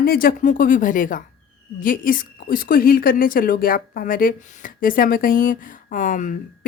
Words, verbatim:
अन्य जख्मों को भी भरेगा। ये इस इसको हील करने चलोगे आप, हमारे जैसे हमें कहीं